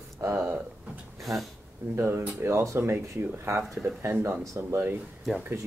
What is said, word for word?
uh, kind of, it also makes you have to depend on somebody. Yeah. Because